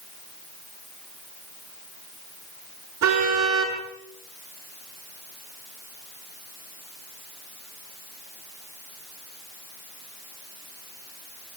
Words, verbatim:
(no speech)